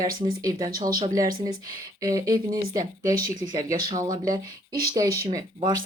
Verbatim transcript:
evden çalışabilirsiniz. E, evinizde değişiklikler yaşanılabilir. İş değişimi varsa